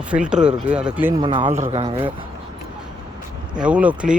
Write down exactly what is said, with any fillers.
Filter இருக்குது, அதை clean பண்ண ஆள் இருக்காங்க. எவ்வளோ க்ளீன்